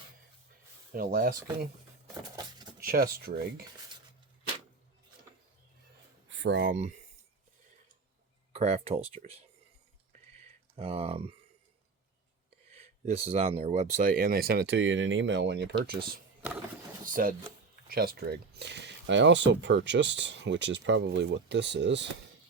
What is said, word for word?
an Alaskan chest rig from Craft Holsters. Um, this is on their website, and they send it to you in an email when you purchase said chest rig. I also purchased, which is probably what this is,